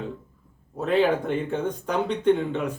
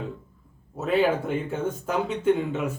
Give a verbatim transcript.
ஒரே இடத்துல இருக்கிறது ஸ்தம்பித்து நின்றால்